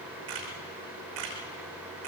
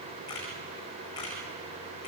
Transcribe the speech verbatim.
(no speech)